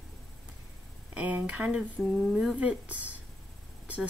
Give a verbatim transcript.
and kind of move it to the